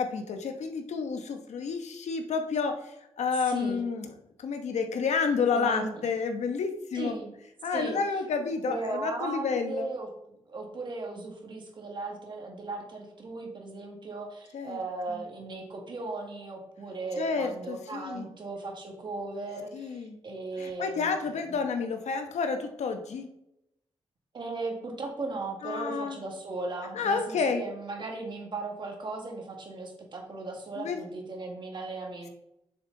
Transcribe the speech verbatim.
Capito, cioè quindi tu usufruisci proprio, Sì. uhm, come dire, creandola Guarda l'arte, è bellissimo. sì, Ah, non sì, avevo capito, è io un altro anche, livello. op oppure usufruisco dell'altre dell'arte altrui, per esempio, Certo. ehm, i nei copioni, oppure Certo, quando sì. canto, faccio cover, Sì. Poi teatro, ehm perdonami, lo fai ancora tutt'oggi? Ehm, purtroppo no, però lo faccio Ah. da sola, nel Ah, senso che okay. magari mi imparo qualcosa e mi faccio il mio spettacolo da sola pur Bell di tenermi in S allenamento.